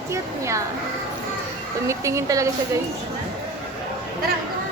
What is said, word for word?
Cute niya. Tumitingin talaga siya, guys. Tara!